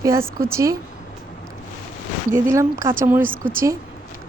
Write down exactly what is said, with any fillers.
পেঁয়াজ কুচি দিয়ে দিলাম, কাঁচামরিচ কুচি,